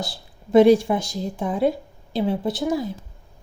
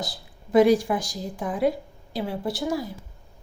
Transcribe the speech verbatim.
Беріть ваші гітари і ми починаємо.